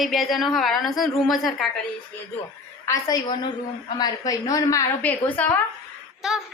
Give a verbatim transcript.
બે જણો હવારાનો છે રૂમ સરખા કરીએ છીએ. જો આ સહીઓનો રૂમ અમારે ભાઈનો મારો ભેગો છે તો